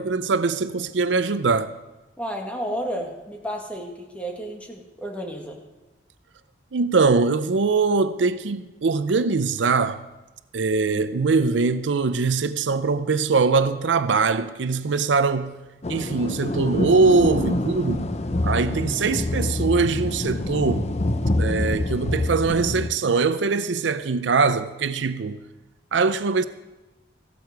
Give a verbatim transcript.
querendo saber se você conseguia me ajudar. Uai, na hora, me passa aí o que que é que a gente organiza. Então, eu vou ter que organizar é, um evento de recepção para um pessoal lá do trabalho, porque eles começaram, enfim, um setor novo e tudo. Aí tem seis pessoas de um setor é, que eu vou ter que fazer uma recepção. Aí eu ofereci isso aqui em casa, porque, tipo, a última vez